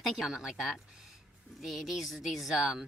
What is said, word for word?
I think you comment like that. The, these these um